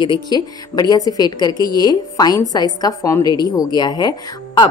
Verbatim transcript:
ये देखिए बढ़िया से फेट करके ये फाइन साइज का फॉर्म रेडी हो गया है। अब